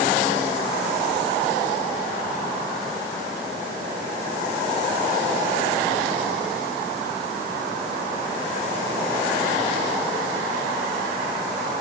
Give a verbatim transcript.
(no speech)